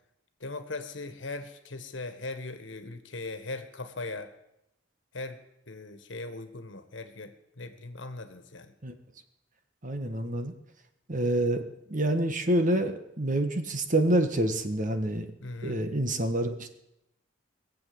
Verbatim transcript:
Demokrasi herkese, her ülkeye, her kafaya, her şeye uygun mu? Her ne bileyim anladınız yani. Evet. Aynen anladım. Ee, yani şöyle mevcut sistemler içerisinde hani Hı hı. e, insanlar